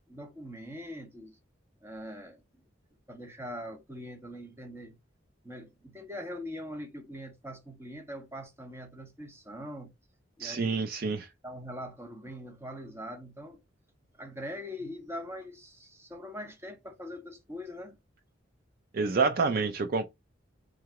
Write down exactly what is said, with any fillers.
documentos, é, para deixar o cliente ali entender, entender a reunião ali que o cliente faz com o cliente, aí eu passo também a transcrição, e aí sim, sim. dá um relatório bem atualizado, então agrega e dá mais, sobra mais tempo para fazer outras coisas, né? Exatamente, eu concordo.